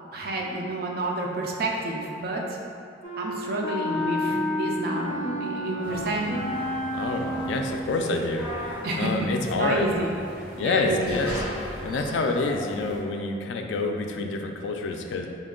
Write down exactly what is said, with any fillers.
had, you know, another perspective, but I'm struggling with this now. You understand? Oh, yes, of course I do. Um, it's hard. Crazy. Yes, yes. And that's how it is, you know, when you kind of go between different cultures, because